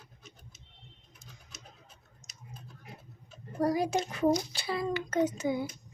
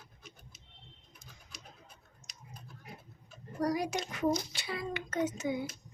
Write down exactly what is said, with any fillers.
बघा, तर खूप छान कसं आहे.